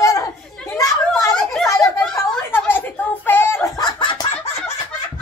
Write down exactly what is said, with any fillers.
Hinawa mo, alay ka sa'yo, kay kauli na ba si Tuper.